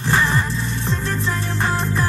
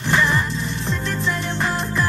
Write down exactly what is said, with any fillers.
(no speech)